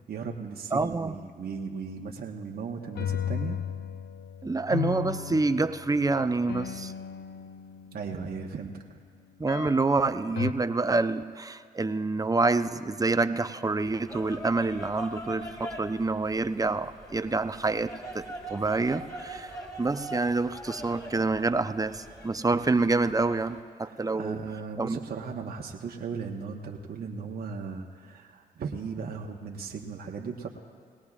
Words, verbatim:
يهرب من السجن آه. وي وي مثلًا ويموّت الناس التانية؟ لأ، إن هو بس يget free يعني بس. أيوه، أيوه فهمتك. فاهم، اللي هو يجيب لك بقى ال إن هو عايز إزاي يرجّع حريته والأمل اللي عنده طول الفترة دي إن هو يرجع يرجع لحياته الط الطبيعية، بس يعني ده باختصار كده من غير أحداث، بس هو الفيلم جامد أوي يعني حتى لو آآ لو بُص م بصراحة أنا ما حسيتوش أوي، لإن هو أنت بتقول إن هو في بقى هروب من السجن والحاجات دي بصراحة